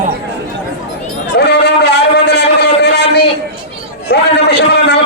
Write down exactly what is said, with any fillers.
మూడవ రౌండ్ ఆరు వందల అడుగుల దూరాన్ని మూడు నిమిషముల